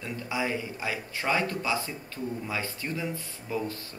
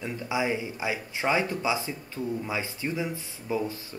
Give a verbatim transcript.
And I, I try to pass it to my students, both